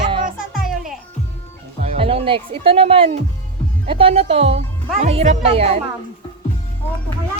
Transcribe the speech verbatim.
Tapos, saan tayo ulit? Anong next? Ito naman. Ito ano to? Mahirap ba yan? Opo, kaya